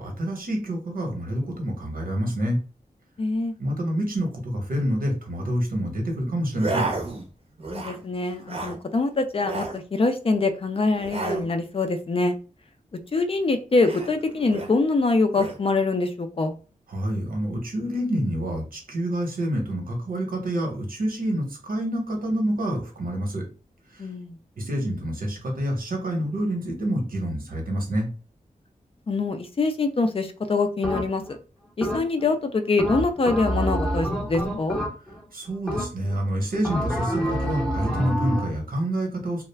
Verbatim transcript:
新しい教科が生まれることも考えられますね。えー、またの未知のことが増えるので戸惑う人も出てくるかもしれません。そうですね。あの子供たちはもっと広い視点で考えられるようになりそうですね。宇宙倫理って具体的にどんな内容が含まれるんでしょうか？はい、あの宇宙倫理には地球外生命との関わり方や宇宙資源の使いな方などが含まれます。うん、異星人との接し方や社会のルールについても議論されていますね。あの異星人との接し方が気になります。実際に出会った時、どんな態度やマナーが大切ですか？そうですね。あの異星人と接するときは相手の文化や考え方を